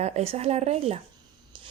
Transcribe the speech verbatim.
Esa es la regla.